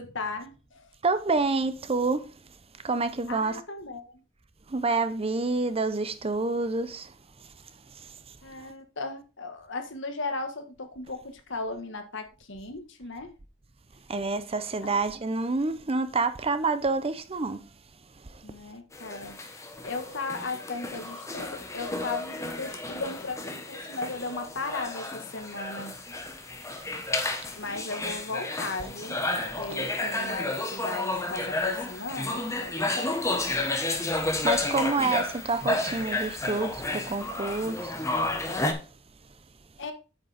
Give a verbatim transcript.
Tá? Tô bem, e tu? Como é que vão ah, as... vai a vida, os estudos? Ah, tô... Assim, no geral, eu só tô com um pouco de calor, a mina tá quente, né? Essa cidade não, não tá pra amadores, não. É, cara. Eu tá até eu tava estudando pra mas eu dei uma parada essa semana. Mas eu vou voltar, viu? Mas como é essa tua rotina de estudos pro concurso?